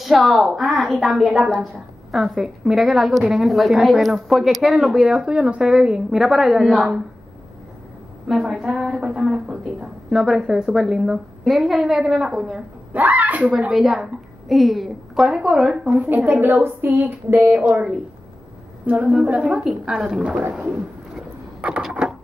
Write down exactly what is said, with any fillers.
show. Ah, y también la plancha. Ah, sí. Mira que largo tienen el, tiene el pelo. Porque es que en los videos tuyos no se ve bien. Mira para allá. No. Me falta recortarme las puntitas. No, pero se ve súper lindo. Miren qué linda que tiene las uñas. ¡Ah! Súper bella. ¿Y cuál es el color? Este glow stick de Orly. No lo tengo, ¿lo tengo aquí? Ah, lo tengo por aquí.